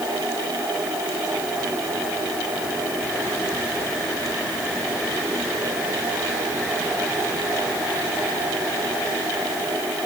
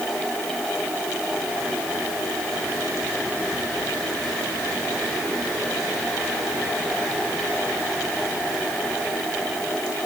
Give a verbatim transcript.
(no speech)